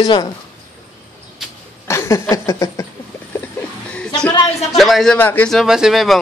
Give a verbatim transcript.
Isa. Isa pa raw, isa pa. Isa pa, isa pa. Kiss mo ba si Bebong?